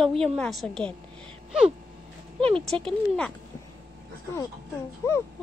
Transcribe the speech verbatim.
over your mask again. Hmm. Let me take a nap. Hmm.